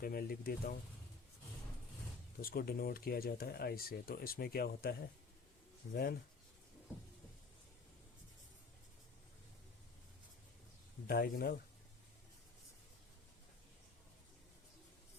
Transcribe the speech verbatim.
पे मैं लिख देता हूँ, तो उसको डिनोट किया जाता है आई से। तो इसमें क्या होता है, व्हेन डायगोनल